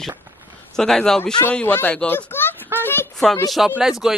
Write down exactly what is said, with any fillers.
So guys, I'll be showing you what I got from the shop. Let's go.